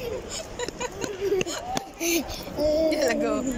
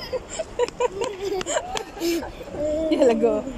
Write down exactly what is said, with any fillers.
Yeah, let go.